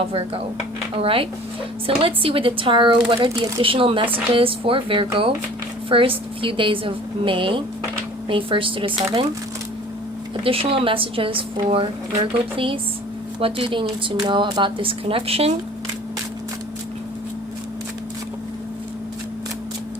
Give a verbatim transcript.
Virgo. Alright, so let's see with the tarot, what are the additional messages for Virgo first few days of May, May first to the seventh. Additional messages for Virgo, please. What do they need to know about this connection?